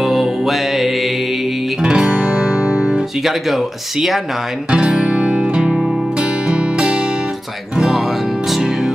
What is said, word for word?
away. So you gotta go a C add nine. It's like one, two.